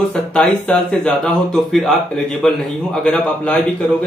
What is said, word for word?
सत्ताईस साल से ज्यादा हो तो फिर आप एलिजिबल नहीं हो। अगर आप अप्लाई भी करोगे